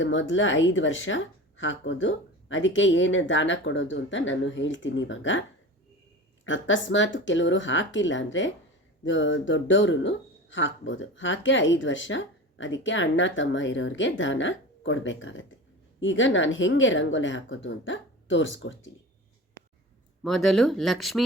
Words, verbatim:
ಮೊದಲು ಐದು ವರ್ಷ ಹಾಕೋದು. ಅದಕ್ಕೆ ಏನು ದಾನ ಕೊಡೋದು ಅಂತ ನಾನು ಹೇಳ್ತೀನಿ ಇವಾಗ. ಅಕಸ್ಮಾತ್ ಕೆಲವರು ಹಾಕಿಲ್ಲ ಅಂದರೆ ದೊಡ್ಡವರು ಹಾಕ್ಬೋದು. ಹಾಕಿ ಐದು ವರ್ಷ ಅದಕ್ಕೆ ಅಣ್ಣ ತಮ್ಮ ಇರೋರಿಗೆ ದಾನ ಕೊಡಬೇಕಾಗತ್ತೆ. ಈಗ ನಾನು ಹೆಂಗೆ ರಂಗೋಲಿ ಹಾಕೋದು ಅಂತ ತೋರಿಸ್ಕೊಡ್ತೀನಿ. ಮೊದಲು ಲಕ್ಷ್ಮೀ